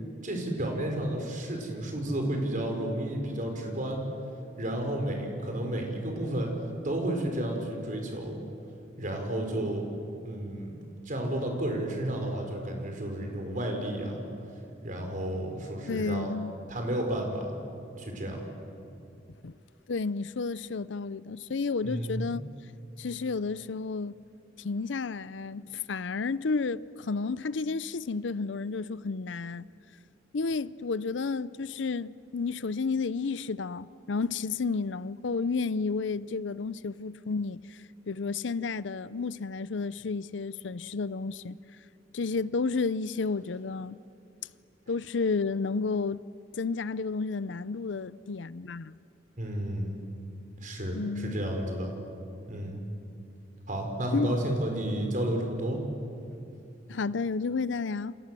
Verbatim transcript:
这些表面上的事情数字会比较容易、比较直观，然后每可能每一个部分都会去这样去追求，然后就嗯，这样落到个人身上的话，就感觉就是一种外力啊，然后说是对，让他没有办法去这样。对，你说的是有道理的，所以我就觉得，嗯，其实有的时候停下来，反而就是可能他这件事情对很多人就是说很难，因为我觉得就是你首先你得意识到，然后其次你能够愿意为这个东西付出你，比如说现在的目前来说的是一些损失的东西，这些都是一些我觉得都是能够增加这个东西的难度的点吧。嗯，是是这嗯。样子的。嗯，好，那很高兴和你交流这么多。好的，有机会再聊。